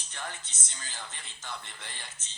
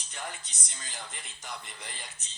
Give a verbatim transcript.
que simule un véritable éveil actif.